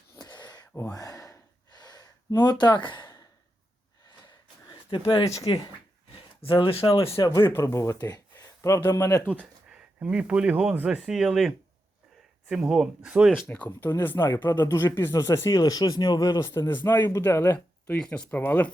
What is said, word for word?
О. Ну так, теперечки залишалося випробувати. Правда, в мене тут мій полігон засіяли цим соняшником, то не знаю. Правда, дуже пізно засіяли, що з нього виросте, не знаю буде, але то їхня справа. Але